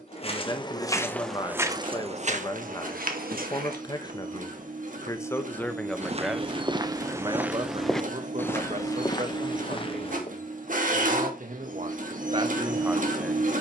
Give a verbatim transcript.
When the then condition of my mind and play was still running high, this form of protection of me appeared so deserving of my gratitude, and my own love for him overflowed my breast so fresh from his tongue being open, and I went up to him at once, faster than harness